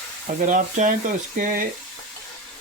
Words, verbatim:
अगर आप चाहें तो इसके